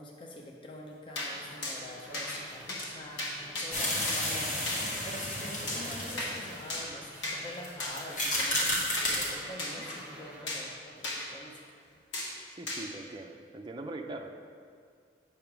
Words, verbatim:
música así electrónica, sonora, rústica, pero si tienes una música relajada, sí, sí, te entiendo, te entiendo porque claro,